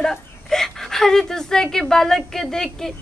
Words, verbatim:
आज दूसरा के बालक के देख के